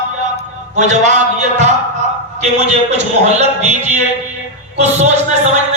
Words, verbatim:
वो जवाब ये था कि मुझे कुछ मोहलत दीजिए, कुछ सोचने समझने